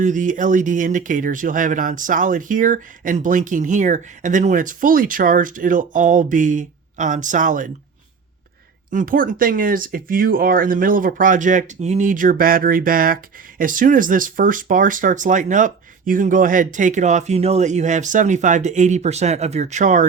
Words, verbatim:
through the L E D indicators. You'll have it on solid here and blinking here, and then when it's fully charged, it'll all be on solid. Important thing is, if you are in the middle of a project, you need your battery back. As soon as this first bar starts lighting up, you can go ahead and take it off. You know that you have seventy-five to eighty percent of your charge